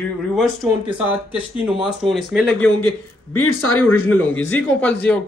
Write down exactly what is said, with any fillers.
Reverse stone के साथ कश्ती नुमा स्टोन इसमें लगे होंगे। बीट सारे ओरिजिनल होंगे। ज़ीक ओपल